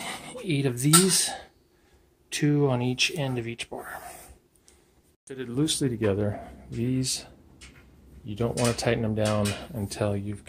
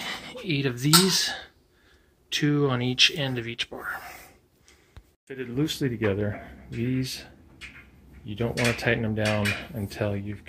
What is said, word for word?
eight of these, two on each end of each bar. Fitted loosely together, these, you don't want to tighten them down until you've